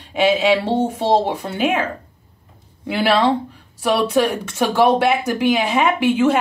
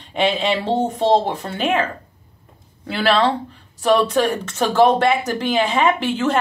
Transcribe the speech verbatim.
and, and move forward from there. You know? So to, to go back to being happy, you have